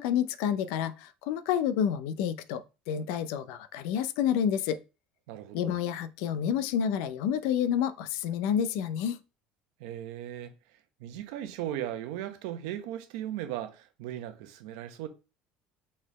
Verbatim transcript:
かに掴んでから細かい部分を見ていくと全体像がわかりやすくなるんです。なるほど。疑問や発見をメモしながら読むというのもおすすめなんですよね。えー、短い章や要約と並行して読めば無理なく進められそう